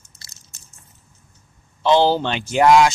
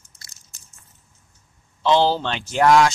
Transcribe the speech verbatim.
Oh my gosh.